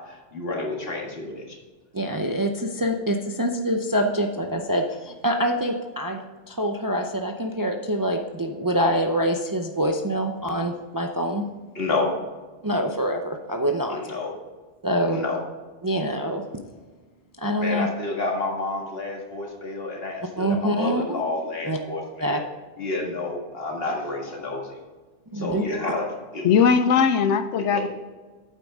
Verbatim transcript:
you run it with trained supervision. Yeah, it's a sen it's a sensitive subject, like I said. And I think I told her, I said I compare it to like, do, would I erase his voicemail on my phone? No. No, forever. I would not. No. So, no. You know, I don't Man, know. Man, I still got my mom's last voicemail, and I still got my mother-in-law's last voicemail. Yeah, no, I'm not erasing those. So, yeah. You ain't lying. I still got